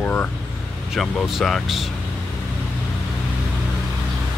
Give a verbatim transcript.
Or jumbo sacks.